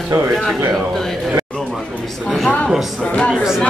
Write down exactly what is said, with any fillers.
Ciao, ci vediamo. Roma come stai facendo?